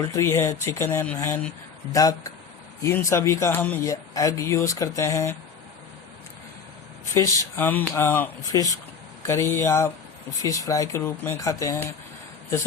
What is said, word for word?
Poultry है, chicken and Hahn, duck, इन सभी का हम ये एग यूज़ करते हैं। फिश हम आ, फिश करी या फिश फ्राई के रूप में खाते हैं।